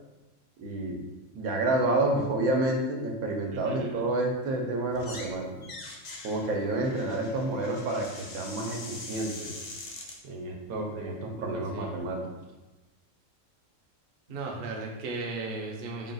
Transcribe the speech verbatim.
y ya graduado, pues obviamente, experimentados en todo este tema de la matemática, como que ayudan a entrenar estos modelos para que sean más eficientes en estos, en estos problemas Sí. matemáticos. No, la verdad es que sí, muy